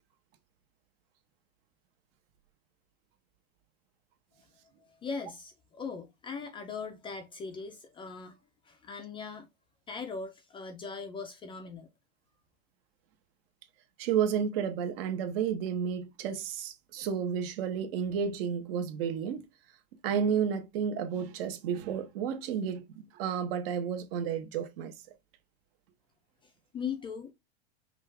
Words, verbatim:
Yes. Oh, I adored that series. Uh, Anya Tyrod uh, Joy was phenomenal. She was incredible, and the way they made chess so visually engaging was brilliant. I knew nothing about chess before watching it, uh, but I was on the edge of my seat. Me too.